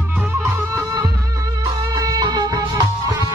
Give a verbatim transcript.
(no speech)